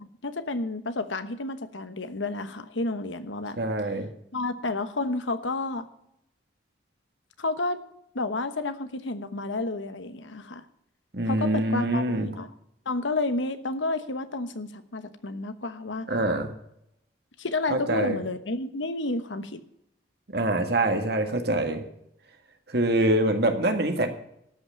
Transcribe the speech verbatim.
น่าจะเป็นประสบการณ์ที่ได้มาจากการเรียนด้วยแหละค่ะที่โรงเรียนว่าแบบใช่ว่าแต่ละคนเขาก็เขาก็แบบว่าแสดงความคิดเห็นออกมาได้เลยอะไรอย่างเงี้ยค่ะอืเขาก็เปิดกว้างรับฟังมตองก็เลยไม่ตองก็เลยคิดว่าตองซึมซับมาจากตรงนั้นมากกว่าว่าอ่าคิดอะไรเข้าใจก็พูดออกมาเลยไม่ไม่มีความผิดอ่าใช่ใช่เข้าใจคือเหมือนแบบนั่นเป็นนิสัย